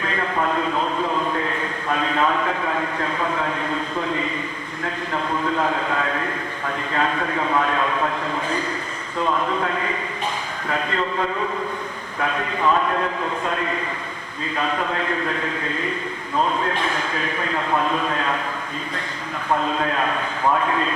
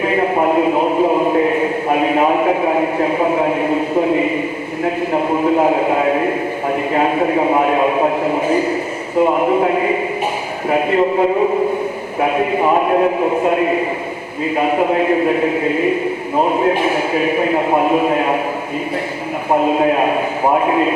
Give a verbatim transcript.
పళ్ళు నోట్లో ఉంటే అవి నాలుక కానీ చెంప కానీ గుచ్చుకొని చిన్న చిన్న పుండులాగా తయారై అది క్యాన్సర్గా మారే అవకాశం ఉంది. సో అందుకని ప్రతి ఒక్కరూ ప్రతి ఆరు నెలలకు ఒకసారి మీ దంత వైద్యం దగ్గరికి వెళ్ళి నోట్లో ఏమైనా చెడిపోయిన పళ్ళు ఉన్నాయా, ఇన్ఫెక్షన్ ఉన్న పళ్ళు ఉన్నాయా వాటిని